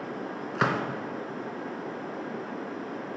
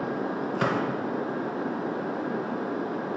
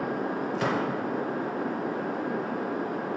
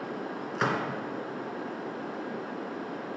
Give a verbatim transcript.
(no speech)